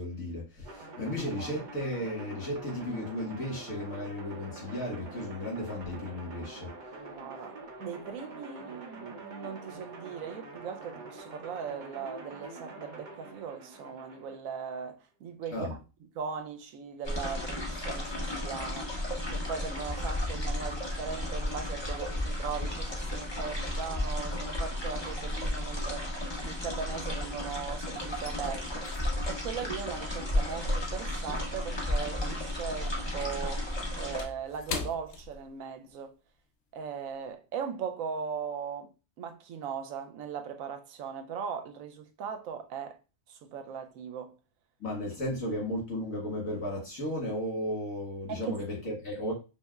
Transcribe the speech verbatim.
dire. Ma invece ricette, ricette tipiche tue di pesce che magari mi puoi consigliare, perché io sono un grande fan dei primi di pesce. Dei primi non ti so dire, io più che altro ti posso parlare della- delle sarde a beccafico che sono una di, quelle, di quegli Ah, atti iconici della tradizione siciliana, che poi vengono fatte in maniera differente in base a dove ti trovi, se sono palermitano, sono fatte la tortellina, mentre il catanese vengono servite aperte. E quella lì è una ricetta molto interessante perché c'è tipo eh, l'agrodolce nel mezzo. Eh, è un poco macchinosa nella preparazione, però il risultato è superlativo. ma nel senso che è molto lunga come preparazione o È che diciamo che perché è, o